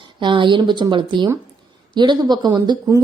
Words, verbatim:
எலும்புச்சம்பழத்தையும், இடது பக்கம் வந்து குங்குமம்